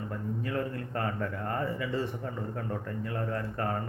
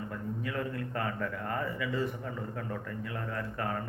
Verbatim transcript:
ഇനിയുള്ളവരെങ്കിലും കാണണ്ട, ആ രണ്ട് ദിവസം കണ്ടവർ കണ്ടോട്ടെ, ഇനിയുള്ളവർ ആരും കാണണ്ട.